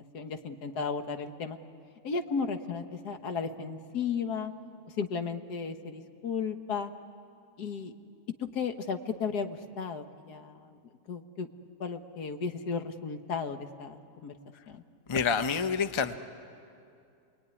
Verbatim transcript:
ya se ha intentado abordar el tema. ¿Ella cómo reacciona? ¿Es a a la defensiva o simplemente se disculpa? ¿Y y tú qué, o sea, qué te habría gustado que ya que que cuál o que hubiese sido el resultado de esta conversación? Mira, a mí me hubiera encan